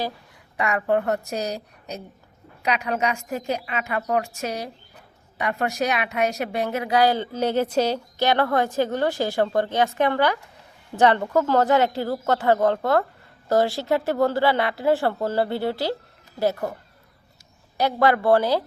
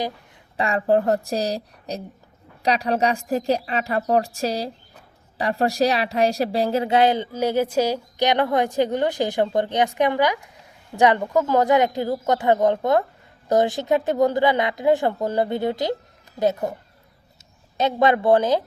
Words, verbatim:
তারপর হচ্ছে কাঁঠাল গাছ থেকে আঠা পড়ছে, তারপর সে আঠা এসে ব্যাঙের গায়ে লেগেছে, কেন হয়েছে এগুলো সেই সম্পর্কে আজকে আমরা জানবো। খুব মজার একটি রূপকথার গল্প। তো শিক্ষার্থী বন্ধুরা না টেনে সম্পূর্ণ ভিডিওটি দেখো। একবার বনে